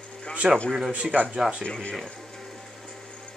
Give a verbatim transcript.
Shut up, weirdo. She got Josh in here.